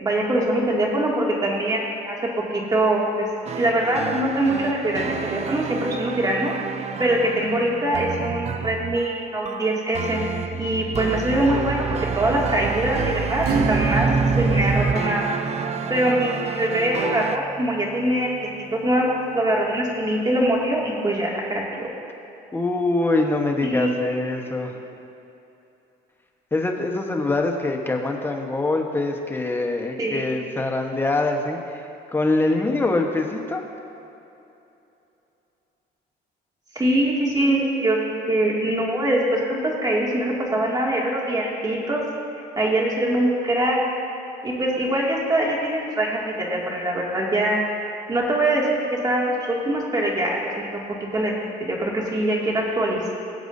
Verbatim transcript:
vaya por usar mi teléfono, porque también hace poquito, pues, la verdad no soy mucho de cuidar mis teléfonos, siempre uso uno tirano, pero el que tengo ahorita es un Redmi Note diez ese y pues me ha salido muy bueno porque todas las caídas y demás jamás se me ha roto nada. Pero mi bebé lo agarró, como ya tiene dientitos nuevos, lo agarró en una esquinita y lo mordió y pues ya la craqueó. Uy, no me digas Y eso. Ese- esos celulares que, que aguantan golpes, que, que sí, zarandeadas, ¿sí? Con el mínimo golpecito. sí, sí, sí, yo que no, después de tantas caídas y no le pasaba nada, ya de los dientitos, ahí ya le hicieron un crack. Y pues igual ya está, ya tiene sus años mi teléfono, la verdad, ya, no te voy a decir que ya está en sus últimas, pero ya lo siento un poquito lento, yo creo que sí, ya quiero actualizar.